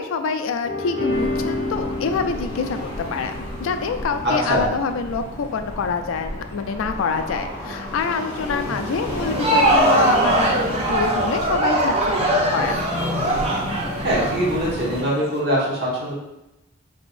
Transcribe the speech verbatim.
সবাই ঠিক বুঝছেন তো? এভাবে জিজ্ঞাসা করতে পারেন। যাতে কাউকে আচ্ছা। আলাদাভাবে লক্ষ্য কন করা যায় না মানে না করা যায়। আর আলোচনার মাঝে মূল বিষয়গুলো আলাদা করে তুলে ধরলে সবাই স্বাচ্ছন্দ্য বোধ করেন। হ্যাঁ, ঠিকই বলেছেন। এভাবে করলে আসলে স্বাচ্ছন্দ্য